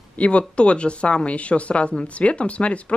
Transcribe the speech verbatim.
И вот тот же самый еще с разным цветом, смотрите, просто